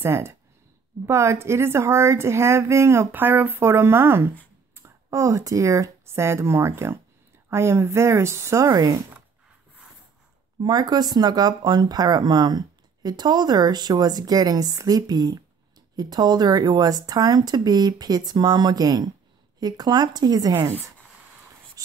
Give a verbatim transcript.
said. But it is hard having a pirate for a mom. Oh dear, said Marco. I am very sorry. Marco snuck up on Pirate Mom. He told her she was getting sleepy. He told her it was time to be Pete's mom again. He clapped his hands.